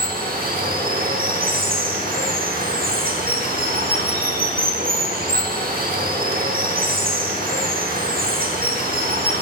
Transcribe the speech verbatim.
(no speech)